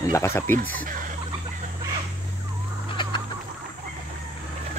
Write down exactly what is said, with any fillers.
Ang lakas sa feeds.